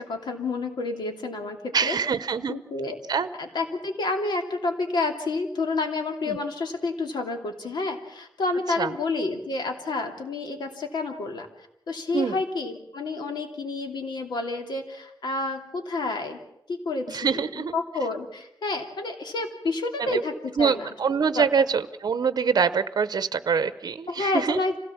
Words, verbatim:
কথা মনে করিয়ে দিয়েছেন আমার ক্ষেত্রে। যে আচ্ছা। আ দেখা যায় কি আমি একটা টপিকে আছি, ধরুন আমি আমার প্রিয় হুম। মানুষটার সাথে একটু ঝগড়া করছি, হ্যাঁ? তো আমি তারে আচ্ছা। বলি যে, "আচ্ছা তুমি এই কাজটা কেন করলা?" তো সে হুম। হয় কি মানে অনেক ইনিয়ে বিনিয়ে বলে যে, "আ কোথায়? কি করেছি? কখন?" হ্যাঁ, মানে সে মানে বিষয়টাতেই থাকতে ভু চায় না। অন্য সত্যি কথা। জায়গায় চলে অন্যদিকে ডাইভার্ট করার চেষ্টা করে আরকি। হ্যাঁ,